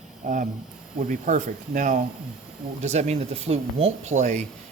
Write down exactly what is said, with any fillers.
um, would be perfect. Now, does that mean that the flute won't play